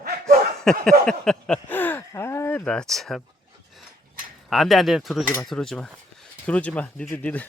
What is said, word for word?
아, 나 참. 안 돼, 안 돼. 들어오지 마, 들어오지 마. 들어오지 마. 니들, 니들.